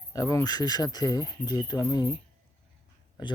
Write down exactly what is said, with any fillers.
এবং সেই সাথে যেহেতু আমি